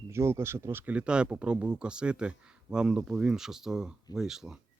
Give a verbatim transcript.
Бджолка ще трошки літає, попробую косити, вам доповім, що з того вийшло.